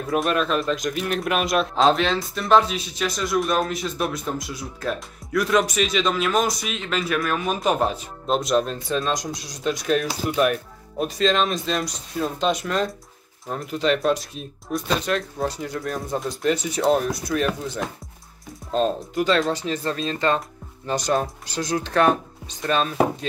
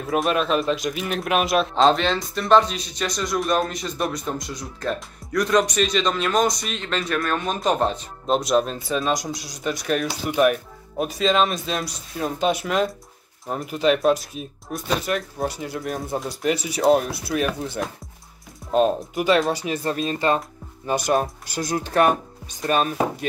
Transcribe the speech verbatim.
w rowerach, ale także w innych branżach. A więc tym bardziej się cieszę, że udało mi się zdobyć tą przerzutkę. Jutro przyjedzie do mnie mąż i będziemy ją montować. Dobrze, a więc naszą przerzuteczkę już tutaj otwieramy. Zdjąłem przed chwilą taśmę. Mamy tutaj paczki chusteczek, właśnie żeby ją zabezpieczyć. O, już czuję wózek. O, tutaj właśnie jest zawinięta nasza przerzutka Stram G